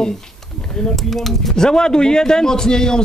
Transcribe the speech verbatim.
Załaduj jeden. Mocniej ją